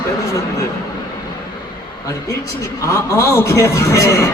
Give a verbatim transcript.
빼주셨는데 아니 일 층이 아, 아 오케이 오케이